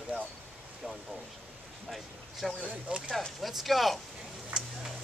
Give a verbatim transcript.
without going Polish. Thank you. So we, okay, let's go.